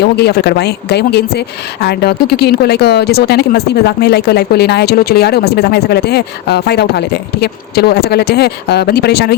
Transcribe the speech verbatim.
होंगे या फिर करवाए गए होंगे इनसे। एंड क्यों क्योंकि इनको लाइक जैसे होता है ना कि मस्ती मजाक में लाइक लाइफ को लेना है, चलो चलो यार मस्ती मजाक में ऐसा कर लेते हैं, फ़ायदा उठा लेते हैं। ठीक है, चलो ऐसा कर लेते हैं, बंदी परेशान हुई